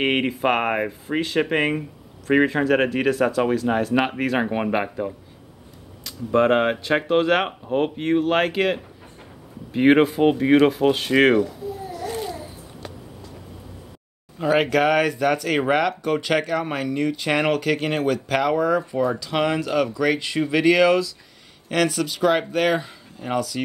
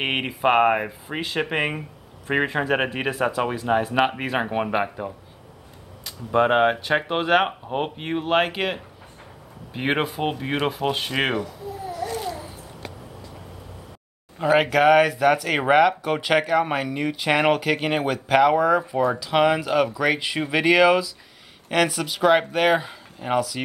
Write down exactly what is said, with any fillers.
eighty-five. Free shipping, free returns at Adidas, that's always nice. Not, these aren't going back though. But uh, check those out. Hope you like it. Beautiful, beautiful shoe. Alright guys, that's a wrap. Go check out my new channel, Kicking It With Power, for tons of great shoe videos. And subscribe there. And I'll see you.